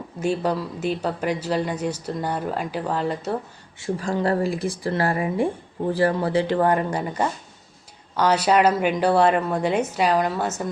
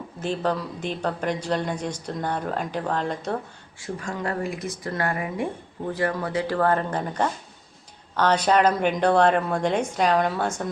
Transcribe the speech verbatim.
దీపం దీప ప్రజ్వలన చేస్తున్నారు అంటే వాళ్ళతో శుభంగా వెలిగిస్తున్నారండి. పూజ మొదటి వారం కనుక ఆషాఢం రెండో వారం మొదలై శ్రావణ మాసం